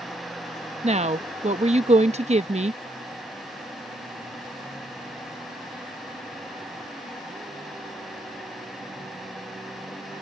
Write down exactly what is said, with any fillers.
Now, what were you going to give me?